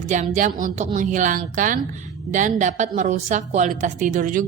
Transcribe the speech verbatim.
jam-jam untuk menghilangkan dan dapat merusak kualitas tidur juga.